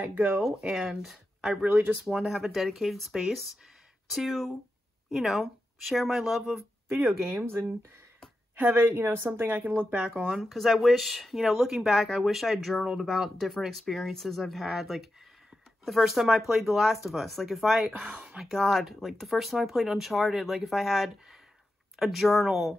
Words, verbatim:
go, and I really just want to have a dedicated space to, you know, share my love of video games and have it, you know, something I can look back on. Because I wish, you know, looking back, I wish I journaled about different experiences I've had. Like, the first time I played The Last of Us. Like, if I, oh my god, like, the first time I played Uncharted, like, if I had a journal